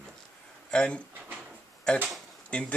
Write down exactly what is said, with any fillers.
And at in